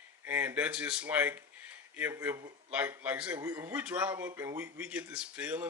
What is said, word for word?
And that's just like, if, if like like I said, we, if we drive up and we, we get this feeling